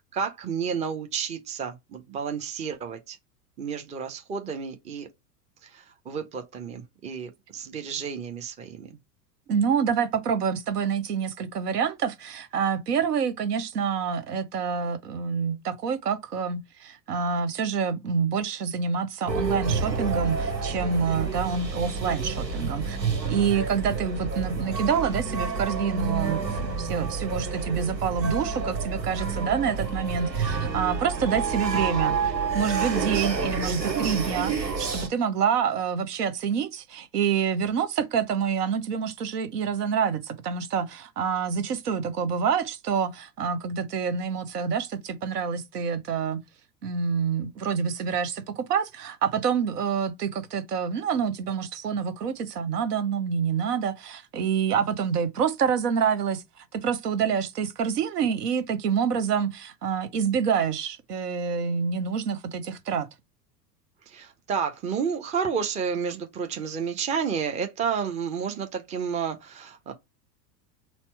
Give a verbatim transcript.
Как мне научиться вот балансировать между расходами и выплатами, и сбережениями своими? Ну, давай попробуем с тобой найти несколько вариантов. А, Первый, конечно, это м, такой, как все же больше заниматься онлайн-шопингом, чем э, да, он, оффлайн-шопингом. И когда ты вот на- накидала да, себе в корзину все, всего, что тебе запало в душу, как тебе кажется, да, на этот момент, а, просто дать себе время. Может быть, день или, может быть, три дня, чтобы ты могла э, вообще оценить и вернуться к этому, и оно тебе может уже и разонравиться, потому что а, зачастую такое бывает, что а, когда ты на эмоциях, да, что-то тебе понравилось, ты это м, вроде бы собираешься покупать, а потом э, ты как-то это, ну, оно у тебя может фоново крутится, а надо оно, мне не надо, и, а потом, да и просто разонравилось, ты просто удаляешь это из корзины и таким образом а, избегаешь э, ненужных вот этих трат. Так, ну, хорошее, между прочим, замечание. Это м, можно таким а,